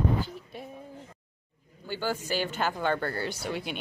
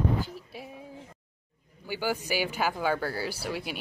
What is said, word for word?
Cheat day. We both saved half of our burgers so we can eat.